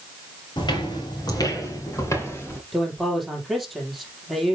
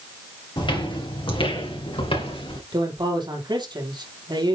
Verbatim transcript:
To impose on Christians, they